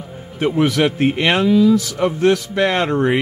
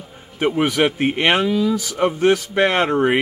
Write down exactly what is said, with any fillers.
that was at the ends of this battery